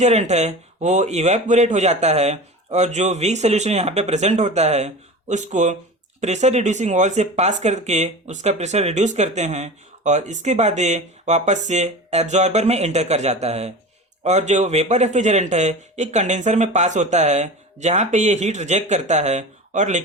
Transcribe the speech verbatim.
Refrigerant है वो evaporate हो जाता है और जो वीक सोल्यूशन यहाँ पे प्रेजेंट होता है उसको प्रेशर रिड्यूसिंग वॉल से पास करके उसका प्रेशर रिड्यूस करते हैं और इसके बाद ये वापस से एब्जॉर्बर में इंटर कर जाता है। और जो वेपर रेफ्रिजरेंट है एक कंडेंसर में पास होता है जहाँ पे ये हीट रिजेक्ट करता है और